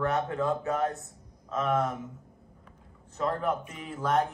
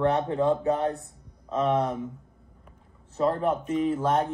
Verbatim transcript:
Wrap it up, guys. Um, sorry about the laggy